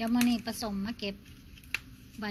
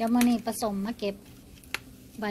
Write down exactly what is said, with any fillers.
เดี๋ยวมื้อนี้ผสมมาเก็บ